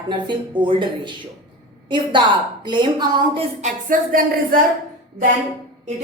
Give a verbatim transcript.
partners in old ratio. If the claim amount is excess than reserve, then